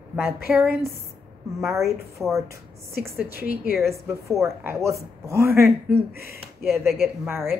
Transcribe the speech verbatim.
My parents married for sixty-three years before I was born. Yeah, they get married